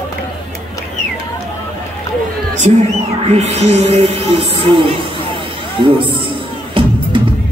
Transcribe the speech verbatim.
Two, two, two, two, two,